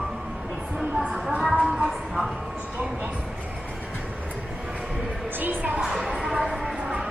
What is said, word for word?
小さな